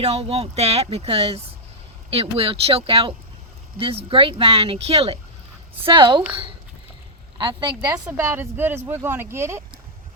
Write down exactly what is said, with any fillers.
You don't want that because it will choke out this grapevine and kill it. So I think that's about as good as we're going to get it.